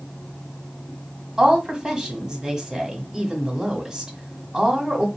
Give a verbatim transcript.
All professions, they say, even the lowest, are or